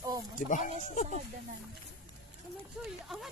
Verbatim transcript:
Oh, diba? Masakaya sa sahadanan. Kamatsoy, awan